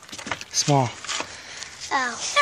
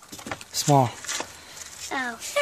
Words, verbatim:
Small. Oh.